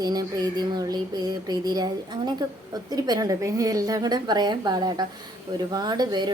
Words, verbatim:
പിന്നെ പ്രീതി മുരളി, പ്രീതി രാജ്, അങ്ങനെയൊക്കെ ഒത്തിരി പേരുണ്ട്. പിന്നെ എല്ലാം കൂടെ പറയാൻ പാടാട്ടോ, ഒരുപാട് പേര്